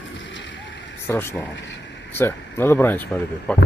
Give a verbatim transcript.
страшного. Все, на добраніч, мої любі, пока.